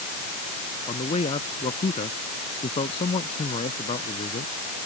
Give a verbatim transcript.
On the way up, Wakuta, who felt somewhat timorous about the visit,